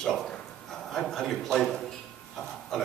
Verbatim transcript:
So, how, how do you play that?